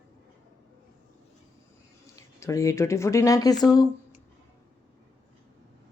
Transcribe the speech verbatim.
થોડી તૂટી ફૂટી નાખીશું.